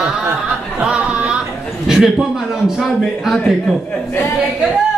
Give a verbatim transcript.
Je vais pas ma langue sale, mais en tout cas.